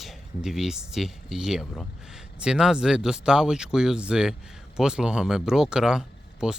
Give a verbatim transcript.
п'ять двісті євро. Ціна з доставочкою, з послугами брокера,